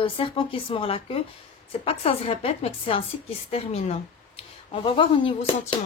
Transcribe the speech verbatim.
Le serpent qui se mord la queue, c'est pas que ça se répète, mais que c'est un cycle qui se termine. On va voir au niveau sentiment.